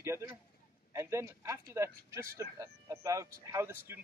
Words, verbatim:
together. And then after that, just about how the student